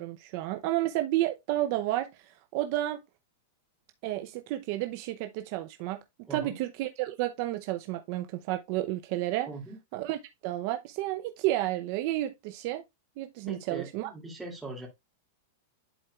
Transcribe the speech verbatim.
şu an. Ama mesela bir dal da var. O da e, işte Türkiye'de bir şirkette çalışmak. Hı Tabii hı. Türkiye'de uzaktan da çalışmak mümkün farklı Hı ülkelere. hı. Ha, öyle bir dal var. İşte yani ikiye ayrılıyor. Ya yurt dışı, yurt dışında Peki çalışma. bir şey soracağım.